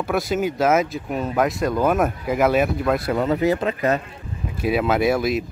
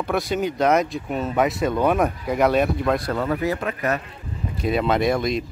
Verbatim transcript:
proximidade com Barcelona, que a galera de Barcelona venha para cá. Aquele amarelo e